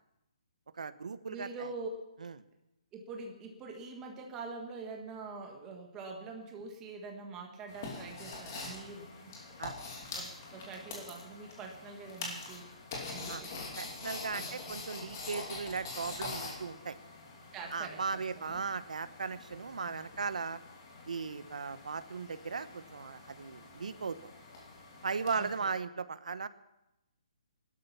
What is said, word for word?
ఒక గ్రూపులుగా మీరు తయా హ్మ్. ఇప్పుడు ఇప్పుడు ఈ మధ్య కాలంలో ఏదన్నా ఆహ్, ప్రాబ్లమ్ చూసి ఏదన్నా మాట్లాడడానికి ట్రై చేసారా? మీరు ఆ! సొ సొసైటీలో కాకుండా మీకు పర్సనల్‌గా ఏదైనా మీకు ఆ! అనిపించిందా? పర్సనల్‌గా అంటే కొంచెం లీకేజులు ఇలాంటి ప్రాబ్లమ్‌లు ఉంటూ ఉంటాయి. ట్యాప్ ఆ! మా కనెక్షన్స్ వైపు ఆ! అని. ట్యాప్ కనెక్షను మా వెనకాల ఈ బ బాత్రూమ్ దగ్గర కొంచెం అది లీక్ అవుతోంది. పై వాళ్ళది మా ఓకే. ఇంట్లో ప అలా